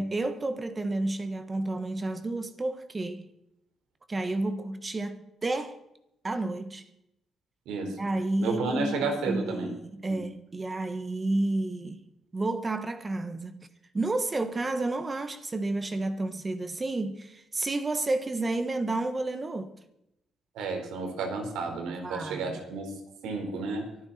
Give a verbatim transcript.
Eu tô pretendendo chegar pontualmente às duas, por quê? Porque aí eu vou curtir até a noite. E Isso. Meu plano é chegar cedo também. aí, é, e aí voltar para casa. No seu caso, eu não acho que você deva chegar tão cedo assim, se você quiser emendar um rolê no outro. É, que senão eu vou ficar cansado, né? Eu posso chegar Vai. tipo umas cinco, né?